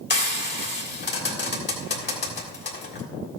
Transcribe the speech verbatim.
(no speech)